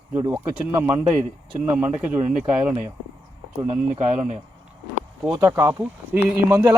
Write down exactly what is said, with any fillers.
చూడు ఒక్క చిన్న మండ, ఇది చిన్న మండకి చూడండి ఎన్ని కాయలు ఉన్నాయో, చూడండి అన్ని కాయలు ఉన్నాయో. పూత కాపు ఈ ఈ మందు ఎలా